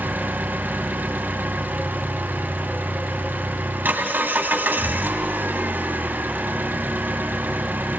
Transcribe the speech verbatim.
(no speech)